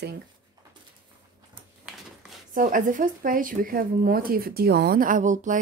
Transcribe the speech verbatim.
So at the first page we have a motif Dion. I will play